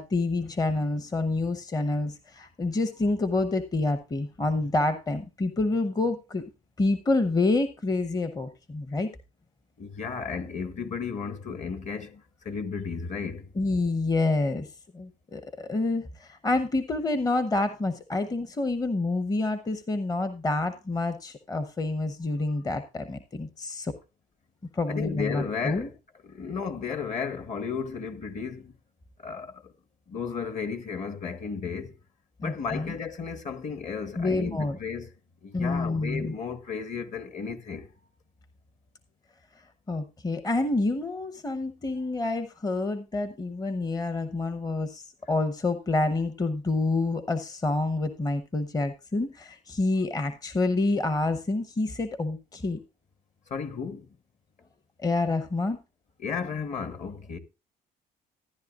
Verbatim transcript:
T V channels or news channels. Just think about the T R P on that time. People will go, cr- people way crazy about him, right? Yeah, and everybody wants to encash celebrities, right? Yes. Uh, and people were not that much. I think so. Even movie artists were not that much uh, famous during that time. I think so. I Probably think one there or two. were no, there were Hollywood celebrities. Uh, those were very famous back in days. But Okay. Michael Jackson is something else. I Way mean, the more. craze, yeah, way Mm. more crazier than anything. Okay, and you know something, I've heard that even A R. Rahman was also planning to do a song with Michael Jackson. He actually asked him, he said, okay, Sorry, who? A R. Rahman. A R. Rahman. Okay.